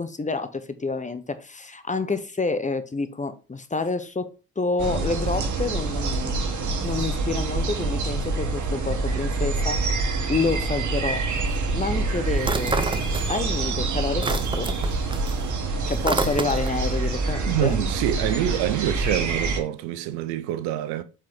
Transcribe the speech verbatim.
considerato effettivamente, anche se, ehm, ti dico, stare sotto le grotte non non mi ispira molto, quindi penso che questo porto princesa lo salterò. Ma mi chiedevo, ai nido c'è l'aeroporto? Cioè posso arrivare in aereo Non, direttamente? sì, a Nido, a Nido c'è un aeroporto, mi sembra di ricordare.